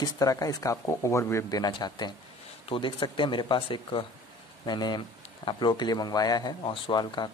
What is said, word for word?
किस तरह का इसका आपको ओवरव्यू देना चाहते हैं। तो देख सकते हैं मेरे पास एक मैंने आप लोगों के लिए मंगवाया है ओसवाल का